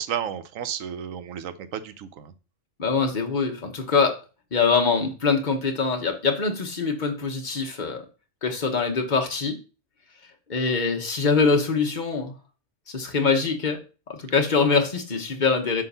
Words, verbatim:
là, en France, heu, on les apprend pas du tout, quoi, hein. Bah, ouais, on se débrouille. Enfin, en tout cas, il y a vraiment plein de compétences. Il y a il y a plein de soucis, mais plein de positifs, heu, que ce soit dans les deux parties et si j'avais la solution, ce serait magique, hein. En tout cas, je te remercie, c'était super intéressant.